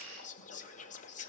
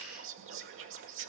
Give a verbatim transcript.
Some cigarettes.